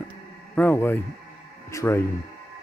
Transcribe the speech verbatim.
railway, train.